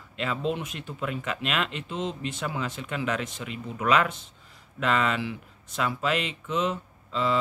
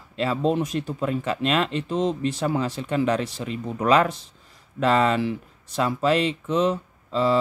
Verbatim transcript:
Ya, bonus itu peringkatnya itu bisa menghasilkan dari seribu dolar dan sampai ke uh,